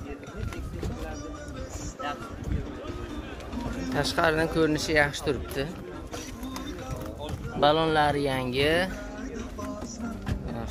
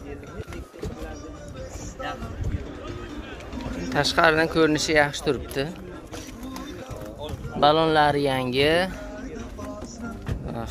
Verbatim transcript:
Tashqaridan ko'rinishi yaxshi turibdi. Balonlari yangi.